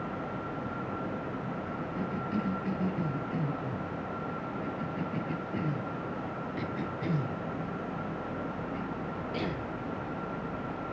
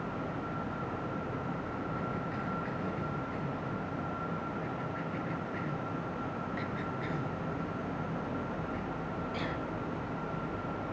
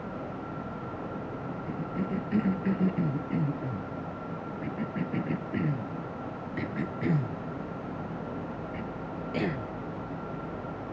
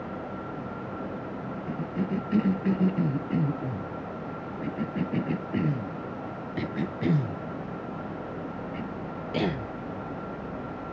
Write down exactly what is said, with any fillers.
(no speech)